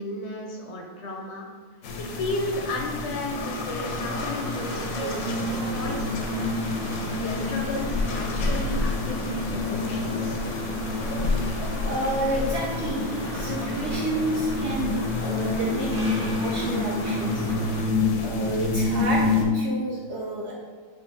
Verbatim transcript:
illness or trauma, it feels unfair to say nothing is okay. Honestly, their struggles actually amplify emotions. Uh, exactly. Situations can uh, replicate emotional actions. Uh, it's hard to choose uh,